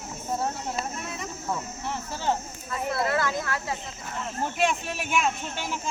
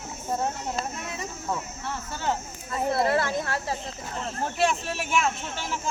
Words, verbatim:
सरळ आणि हात जास्त मोठे असलेले घ्या, छोटे नका.